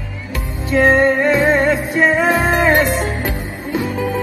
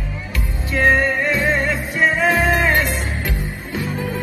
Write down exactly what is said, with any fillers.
Yes, yes.